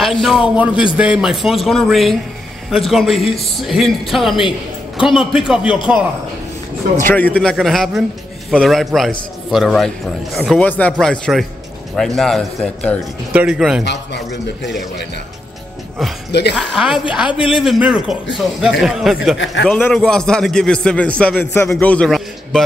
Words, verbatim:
I know one of these days my phone's gonna ring, and it's gonna be him telling me, come and pick up your car. So, Trey, you think that's gonna happen? For the right price? For the right price. Okay, what's that price, Trey? Right now it's at thirty. thirty grand. Pop's not willing to pay that right now. Look, I, I, I believe in miracles, so that's what I'm Don't let him go outside and give you seven, seven, seven goes around. But